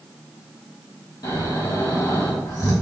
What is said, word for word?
(no speech)